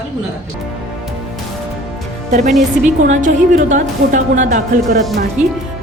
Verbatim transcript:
दरम्यान एसीबी कोणाच्याही विरोधात खोटा गुन्हा दाखल करत नाही.